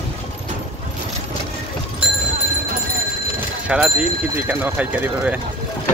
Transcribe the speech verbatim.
সারাদিন কিন্তু এখানেও পাইকারি ভাবে